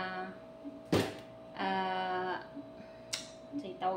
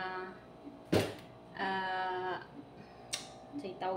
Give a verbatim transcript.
uh, uh, say tawag